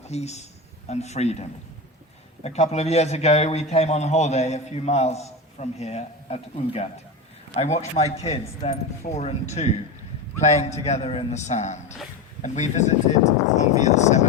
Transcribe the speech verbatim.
peace and freedom. A couple of years ago, we came on holiday a few miles from here at Ulgat. I watched my kids, then four and two, playing together in the sand. And we visited Volvia Cemetery.